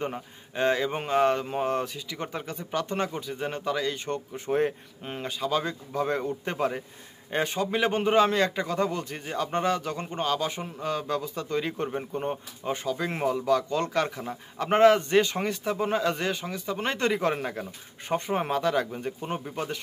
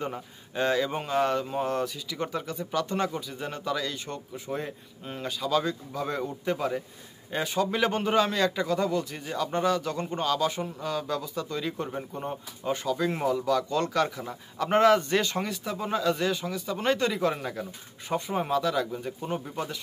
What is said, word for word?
না এবং সৃষ্টিকর্তার কাছে প্রার্থনা করছি যেন তারা এই শোক সয়ে স্বাভাবিকভাবে উঠতে পারে। সব মিলে বন্ধুরা আমি একটা কথা বলছি যে আপনারা যখন কোনো আবাসন ব্যবস্থা তৈরি করবেন, কোনো শপিং মল বা কলকারখানা, আপনারা যে সংস্থাপনা যে সংস্থাপনাই তৈরি করেন না কেন সবসময় মাথায় রাখবেন যে কোনো বিপদের